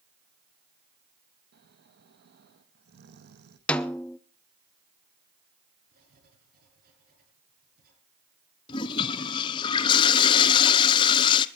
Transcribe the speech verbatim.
(no speech)